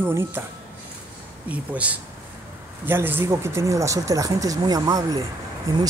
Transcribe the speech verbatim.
bonita. Y pues ya les digo que he tenido la suerte, la gente es muy amable y muy